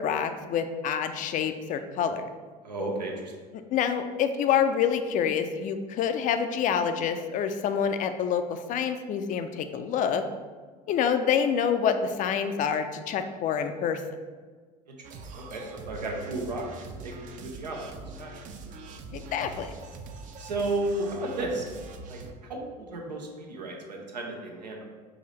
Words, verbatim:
racks with odd shapes or colors. N- Now, if you are really curious, you could have a geologist or someone at the local science museum take a look. You know, they know what the signs are to check for in person. Exactly.